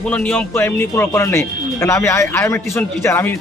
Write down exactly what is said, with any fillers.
কোনো নিয়ম এমনি কোনো করার নেই, কারণ আমি I M A tuition teacher, আমি